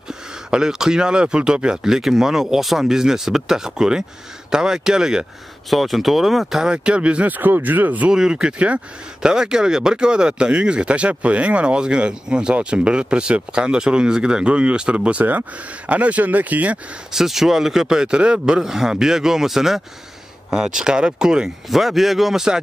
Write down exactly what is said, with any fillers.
Hali qiynalib pul topyapti, lekin mana oson biznesni bitta qilib ko'ring. Tavakkaliga, misol uchun, to'g'rimi? Tavakkal biznes ko'p juda zo'r yurib ketgan. Tavakkaliga bir kvadratdan uyingizga tashab qo'ying, mana ozgina, misol uchun, bir pritsep qandosh urug'ingizdan go'ng yig'ishtirib bo'lsa ham, ana o'shanda keyin siz chuvalni ko'paytirib, bir biogomisini chiqarib ko'ring va biogomisni